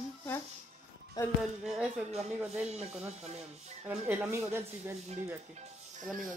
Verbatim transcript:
¿Eh? El, el, es el amigo de él, me conoce también. El, el amigo de él sí, él vive aquí. El amigo de